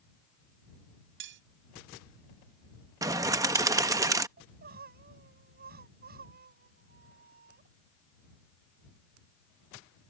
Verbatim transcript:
(no speech)